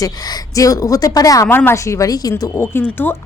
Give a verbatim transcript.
যে হতে পারে আমার মাসির বাড়ি, কিন্তু ও কিন্তু